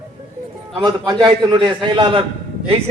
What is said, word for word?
நமது பஞ்சாயத்தினுடைய செயலாளர் ஜெய்சி